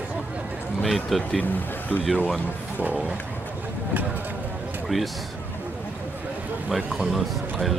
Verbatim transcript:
May thirteenth, two thousand fourteen, Greece, Mykonos Island.